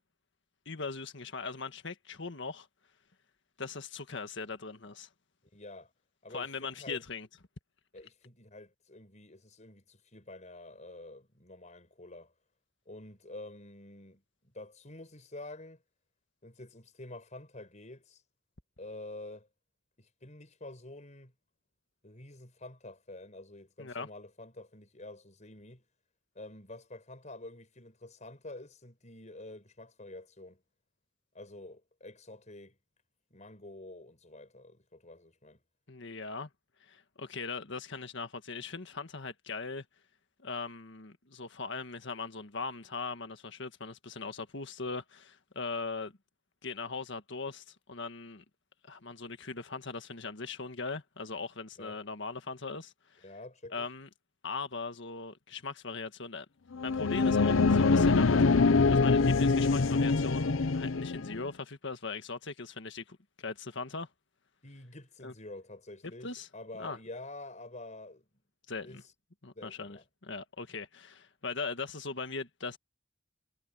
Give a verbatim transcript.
übersüßen Geschmack. Also man schmeckt schon noch, dass das Zucker ist, der da drin ist. Ja. Aber vor allem, wenn man viel halt, trinkt. Ja, ich finde ihn halt irgendwie, es ist irgendwie zu viel bei einer äh, normalen Cola. Und ähm, dazu muss ich sagen, wenn es jetzt ums Thema Fanta geht, äh, ich bin nicht mal so ein riesen Fanta-Fan. Also jetzt ganz ja. normale Fanta finde ich eher so semi. Ähm, was bei Fanta aber irgendwie viel interessanter ist, sind die äh, Geschmacksvariationen. Also Exotic, Mango und so weiter. Also ich glaube, du weißt, was ich meine. Ja, okay, da, das kann ich nachvollziehen. Ich finde Fanta halt geil, ähm, so vor allem, jetzt hat man so einen warmen Tag, man ist verschwitzt, man ist ein bisschen außer Puste, äh, geht nach Hause, hat Durst und dann hat man so eine kühle Fanta, das finde ich an sich schon geil, also auch wenn es ja. eine normale Fanta ist. Ja, check. Ähm, aber so Geschmacksvariationen, mein Problem ist auch so ein bisschen damit, dass meine Lieblingsgeschmacksvariation halt nicht in Zero verfügbar ist, weil Exotic ist, finde ich, die geilste Fanta. Die gibt's in Zero tatsächlich. Gibt es? Aber ah. ja, aber selten. selten. Wahrscheinlich. Ja, okay. Weil da, das ist so bei mir das